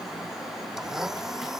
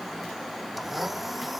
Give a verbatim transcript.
(no speech)